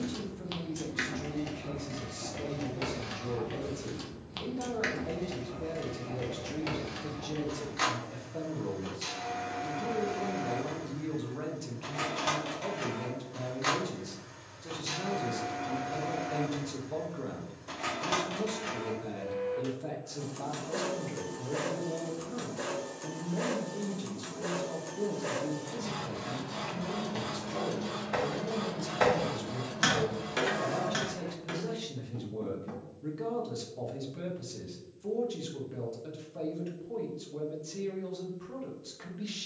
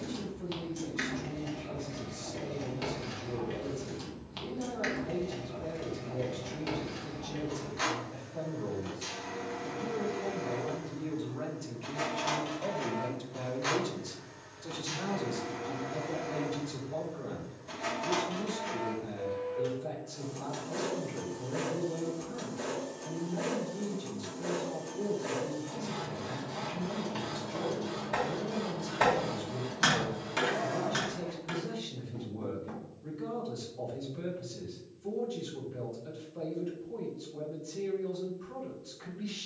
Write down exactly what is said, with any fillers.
这上面全是stable and durability. People are elated varied in their extremes of fragility and ephemeralness. Imperial Thornley often yields rent in connection with other event pairing agents, such as houses and other agents of background, which must be repaired, and effects of bad husbandry wherever more apparent, and in many regions fate are thought to be anticipated and might be destroyed. Government powers withdrawn, the Archer takes possession of his work, regardless of his purposes. Forges were built at favoured points where materials and products could be